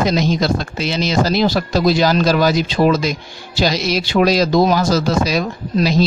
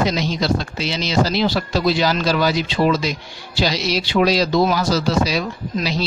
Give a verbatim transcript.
से नहीं कर सकते। यानी ऐसा नहीं हो सकता कोई जानकर वाजिब छोड़ दे, चाहे एक छोड़े या दो, वहाँ सजदा सहव नहीं